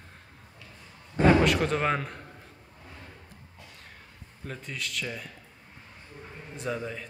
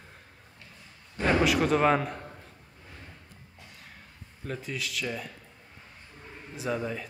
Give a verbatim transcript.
Nepoškodovan, letišče zadaj